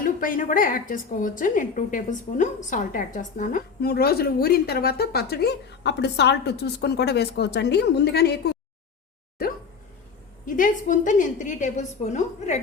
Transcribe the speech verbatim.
ఉప్పు అయినా కూడా యాడ్ చేసుకోవచ్చు. నేను two table spoon salt add చేస్తున్నాను. మూడు రోజులు ఊరిన తర్వాత పచ్చడి అప్పుడు సాల్ట్ చూసుకొని కూడా వేసుకోవచ్చు అండి. ముందుగానే ఎక్కువ ఇదే స్పూన్తో నేను త్రీ టేబుల్ స్పూను రెడ్